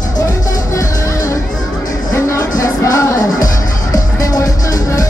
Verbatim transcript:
And not just fun. They work the